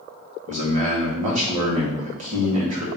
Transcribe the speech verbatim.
was a man of much learning with a keen interest